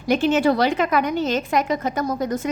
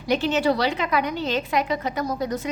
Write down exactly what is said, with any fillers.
लेकिन ये जो वर्ल्ड का कार्ड है ना, ये एक साइकिल खत्म होकर दूसरी